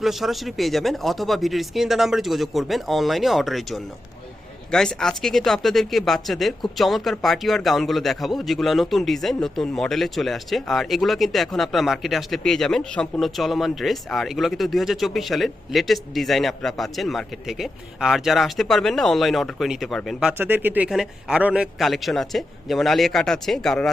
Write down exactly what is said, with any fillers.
গুলো সরাসরি পেয়ে যাবেন অথবা ভিডিওর স্ক্রিনে দেওয়া নম্বরে যোগাযোগ করবেন অনলাইনে অর্ডারের জন্য। গাইস আজকে কিন্তু আপনাদেরকে বাচ্চাদের খুব চমৎকার পার্টি ওয়্যার গাউনগুলো দেখাবো, যেগুলো নতুন ডিজাইন নতুন মডেলে চলে আসছে। আর এগুলো কিন্তু এখন আপনারা মার্কেটে আসলে পেয়ে যাবেন সম্পূর্ণ চলমান ড্রেস। আর এগুলো কিন্তু দুই হাজার চব্বিশ সালের লেটেস্ট ডিজাইন আপনারা পাচ্ছেন মার্কেট থেকে। আর যারা আসতে পারবেন না অনলাইনে অর্ডার করে নিতে পারবেন। বাচ্চাদের কিন্তু এখানে আরও অনেক কালেকশন আছে, যেমন আলিয়া কাট আছে, গারারা